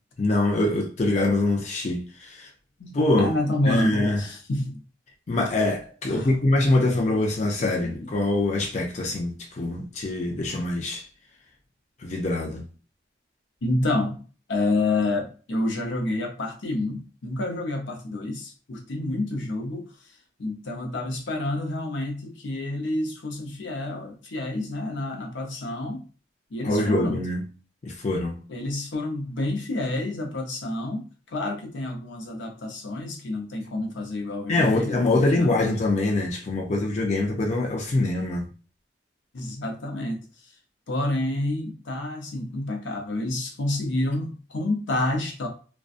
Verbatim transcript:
Não, eu, eu tô ligado, mas eu não assisti. Ah, Pô, não é tão boa, não. é, ma- é, o que que mais chamou atenção pra você na série? Qual aspecto, assim, tipo, te deixou mais vidrado? Então, é, eu já joguei a parte um, nunca joguei a parte dois, curti muito o jogo, então eu estava esperando realmente que eles fossem fiel, fiéis, né, na, na produção, e eles Ao jogo, foram. né? E foram. Eles foram bem fiéis à produção. Claro que tem algumas adaptações que não tem como fazer igual ao É, outra- é videogame, uma outra linguagem obviamente. também, né? Tipo, uma coisa é o videogame, outra coisa é o cinema. Exatamente. Porém, tá assim, impecável. Eles conseguiram contar a história.